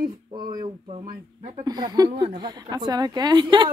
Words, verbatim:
Ou eu pão, mas vai pra comprar pão, Luana, vai comprar pão. A senhora quer?